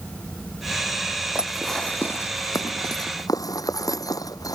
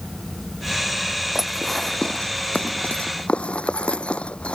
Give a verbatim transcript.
(no speech)